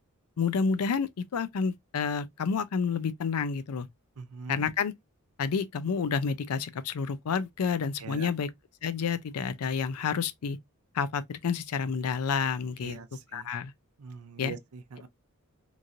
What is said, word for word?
Mudah-mudahan itu akan eee, kamu akan lebih tenang gitu loh. Karena Mhm. kan tadi kamu udah medical check-up seluruh keluarga dan semuanya Iya. baik-baik saja, tidak ada yang harus dikhawatirkan secara mendalam Iya gitu, sih. Kak. Mmm, iya Ya. sih, heeh.